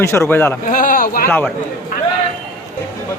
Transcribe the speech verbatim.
दोनशे रुपये झाला फ्लावर.